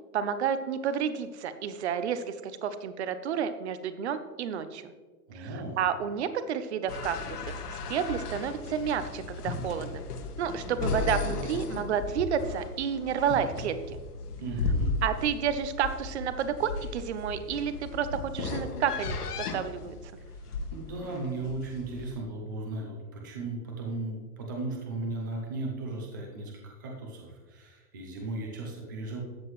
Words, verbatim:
Помогают не повредиться из-за резких скачков температуры между днем и ночью. А у некоторых видов кактусов стебли становятся мягче, когда холодно. Ну, чтобы вода внутри могла двигаться и не рвала их клетки. Мгм. А ты держишь кактусы на подоконнике зимой или ты просто хочешь узнать, как они восстанавливаются? Да, мне очень интересно было бы узнать, вот почему, потому, потому что у меня на окне тоже стоят несколько кактусов, и зимой я часто переживаю